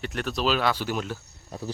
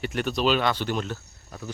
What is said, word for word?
इथले तर जवळ असू दे म्हटलं. आता